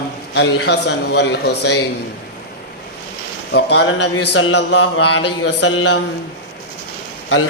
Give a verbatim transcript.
الحسن والحسين. وقال النبي صلى الله عليه وسلم